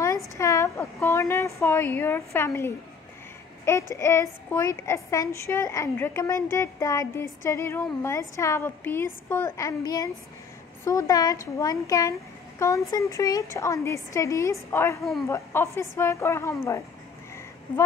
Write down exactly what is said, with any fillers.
must have a corner for your family. It is quite essential and recommended that the study room must have a peaceful ambience so that one can concentrate on the studies or homework, office work or homework.